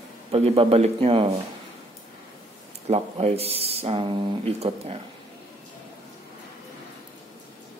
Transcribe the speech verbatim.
Pag ibabalik nyo, clockwise ang ikot niya.